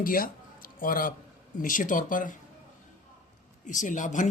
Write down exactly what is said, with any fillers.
किया और आप निश्चित तौर पर इससे लाभान्वित